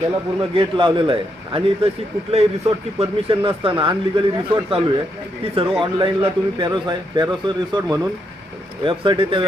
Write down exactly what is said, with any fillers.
त्याला पूर्ण गेट लावलेलं आहे आणि तशी कुठल्याही रिसॉर्टची परमिशन नसताना अनलिगली रिसॉर्ट चालू आहे. ती सर्व ऑनलाईनला तुम्ही पॅरोस आहे पॅरोस रिसॉर्ट म्हणून वेबसाईट आहे त्या